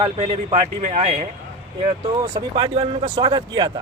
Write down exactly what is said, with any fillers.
साल पहले भी पार्टी में आए हैं तो सभी पार्टी वालों ने उनका स्वागत किया था।